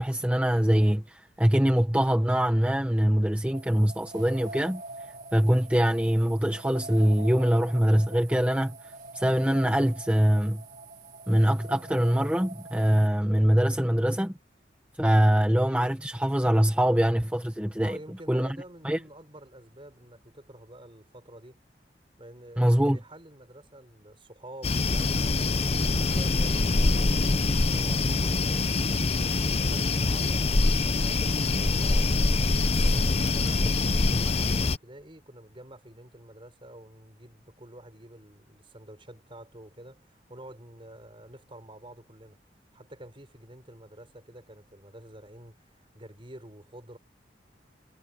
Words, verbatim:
بحس ان انا زي اكني مضطهد نوعا ما من المدرسين، كانوا مستقصديني وكده. فكنت يعني ما بطيقش خالص اليوم اللي اروح المدرسه. غير كده اللي انا بسبب ان انا نقلت آه، من أك- اكتر من مره آه، من مدرسه لمدرسه، فاللي هو ما عرفتش احافظ على اصحابي يعني في فتره الابتدائي. اه كنت كل يمكن ما احنا ده من ضمن شويه. اكبر الاسباب انك بتكره بقى الفترة دي، لان مظبوط. زي حل المدرسة الصحاب والكلام ده بيبقى زي حل المدرسة العلاقات. انك تتعرف وتقابل اصحاب جديدة. انا كنت وانا في ابتدائي كنا بنتجمع في جنينة المدرسة ونجيب كل واحد يجيب ال- السندوتشات بتاعته وكده، ونقعد ن- نفطر مع بعض كلنا. حتى كان في في جنينة المدرسة كده، كانت المدرسة زارعين جرجير وخضرة